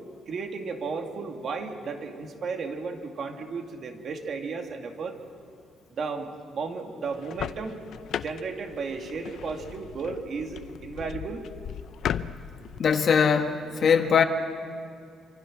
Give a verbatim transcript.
creating a powerful why that inspire everyone to contribute their best ideas and effort. The, mom- the momentum generated by a shared positive goal is invaluable. That's a fair point.